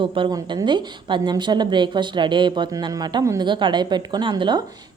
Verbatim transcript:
సూపర్గా ఉంటుంది. పది నిమిషాల్లో బ్రేక్ఫాస్ట్ రెడీ అయిపోతుంది అనమాట. ముందుగా కడాయి పెట్టుకొని అందులో